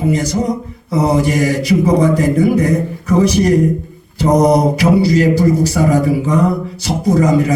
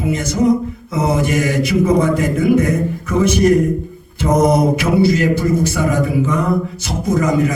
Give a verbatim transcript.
통해서 어 이제 증거가 됐는데 그것이 저 경주의 불국사라든가 석굴암이라